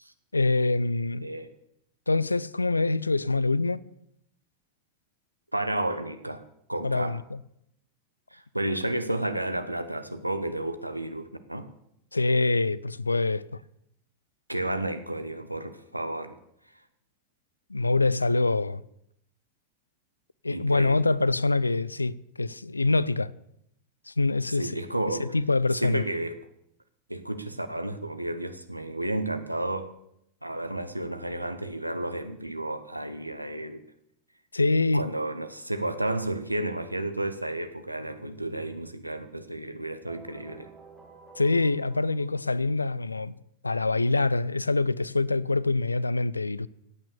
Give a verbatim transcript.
Eh, entonces, ¿cómo me habías dicho que se llama la última? Parabólica. Bueno, y ya que sos de acá de La Plata, supongo que te gusta Virus, ¿no? Sí, por supuesto. ¿Qué banda en Corea, por favor? Moura es algo. Eh, bueno, otra Increíble. persona que sí, que es hipnótica. Es, un- es- Sí, es es ese como, tipo de siempre persona. que escucho esa banda, es como que, Dios, me hubiera encantado haber nacido unos años antes y verlos en vivo ahí, ahí. Sí, Cuando, no sé, cuando estaban surgiendo, imagínate toda esa época de la cultura y musical, me parece que hubiera estado increíble. sí, aparte qué cosa linda como para bailar. Es algo que te suelta el cuerpo inmediatamente, Viru.